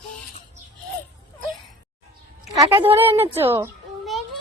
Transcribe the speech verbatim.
কাকে ধরে এনেছো?